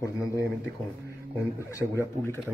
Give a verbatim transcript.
coordinando obviamente con, con seguridad pública también.